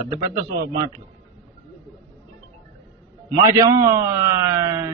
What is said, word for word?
పెద్ద పెద్ద మాటలు మాకేమో